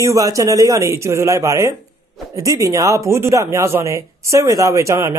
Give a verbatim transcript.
New Channel လေးကနေကြိုဆိုလိုက်ပါတယ်။အသိပညာဘုဒ္ဓများစွာနဲ့စိတ်ဝင်စားဖွယ်အကြောင်းအရာ